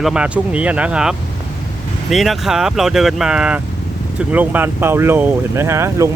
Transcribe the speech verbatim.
เรามาช่วงนี้นะครับนี่นะครับเราเดินมาถึงโรงพยาบาลเปาโลเห็นไหมฮะโรง